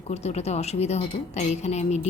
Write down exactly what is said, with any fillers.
করতে ওটাতে অসুবিধা হতো, তাই এখানে আমি